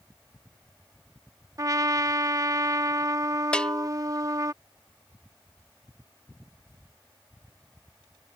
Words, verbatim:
(no speech)